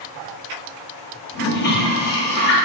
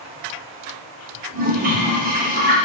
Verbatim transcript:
(no speech)